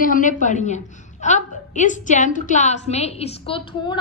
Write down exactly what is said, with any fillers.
हमने पढ़ी हैं। अब इस टेंथ क्लास में इसको थोड़ा